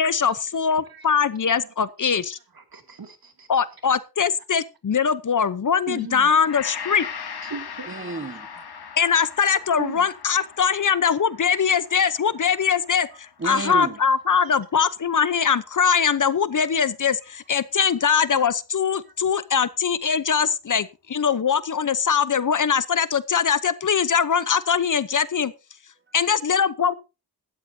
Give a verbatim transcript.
age of four, five years of age, or autistic little boy running down the street. Mm. And I started to run after him. That who baby is this? Who baby is this? Mm. I had I had a box in my hand. I'm crying. I'm the who baby is this? And thank God there was two two uh, teenagers, like you know, walking on the side of the road. And I started to tell them. I said, please just run after him and get him. And this little boy